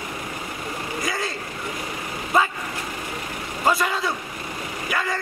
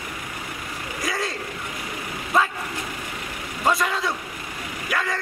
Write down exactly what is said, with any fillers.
İleri! Bak! Koşan adım! Yerleri!